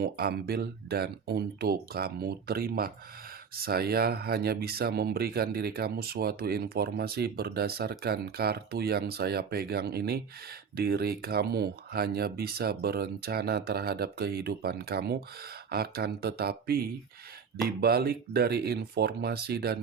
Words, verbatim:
kamu ambil dan untuk kamu terima. Saya hanya bisa memberikan diri kamu suatu informasi berdasarkan kartu yang saya pegang ini. Diri kamu hanya bisa berencana terhadap kehidupan kamu, akan tetapi di balik dari informasi dan